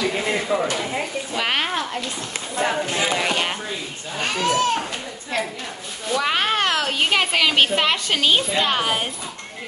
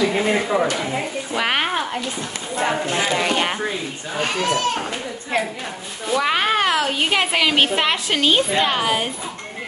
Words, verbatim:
Give me the card. Wow, I just got them right there, yeah. Wow, you guys are going to be fashionistas.